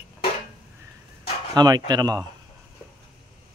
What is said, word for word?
Ah, Mark, pera mo.